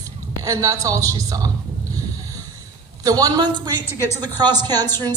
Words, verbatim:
and that's all she saw. The one month wait to get to the Cross Cancer